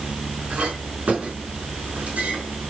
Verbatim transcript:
(no speech)